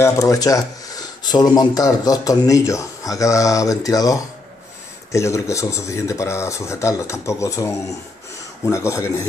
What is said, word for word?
Voy a aprovechar solo montar dos tornillos a cada ventilador, que yo creo que son suficientes para sujetarlos, tampoco son una cosa que necesite